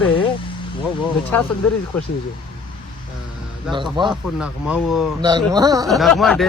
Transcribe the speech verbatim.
د چا سندرې خوښېږي؟ نغمه خو نغمه و نغمه نغمه